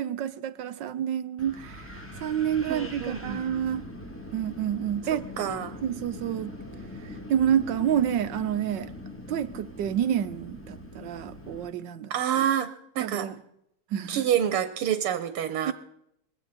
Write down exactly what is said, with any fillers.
昔だからさんねんさんねんぐらい前かな。うんうんうん。そっか。そうそうそう。でもなんかもうね、あのね、トイックってにねん経ったら終わりなんだって。ああ、なんか多分。期限が切れちゃうみたいな。